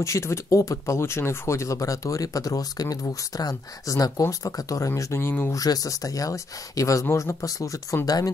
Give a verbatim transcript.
учитывать опыт, полученный в ходе лаборатории подростками двух стран, знакомство, которое между ними уже состоялось и, возможно, послужит фундаментом